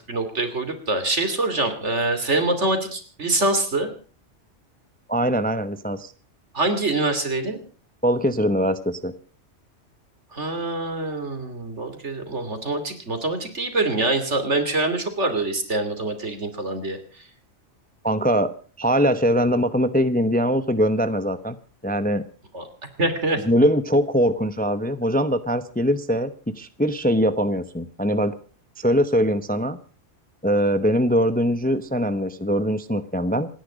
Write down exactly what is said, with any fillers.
bir noktaya koyduk da. Şey soracağım. E, senin matematik lisanstı. Aynen aynen lisans. Hangi üniversitedeydin? Balıkesir Üniversitesi. Ha, Balıkesir. Ulan matematik. Matematik de iyi bölüm ya. İnsan, benim çevremde çok vardı öyle isteyen matematiğe gideyim falan diye. Kanka hala çevrende matematiğe gideyim diyen olursa gönderme zaten. Yani bölüm çok korkunç abi. Hocan da ters gelirse hiçbir şey yapamıyorsun. Hani bak şöyle söyleyeyim sana. Ee, benim dördüncü senemde işte dördüncü sınıfken ben.